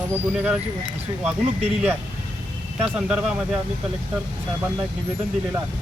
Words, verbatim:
व गुन्हेगाराची वागणूक दिलेली आहे, त्या संदर्भामध्ये आम्ही कलेक्टर साहेबांना एक निवेदन दिलेलं आहे.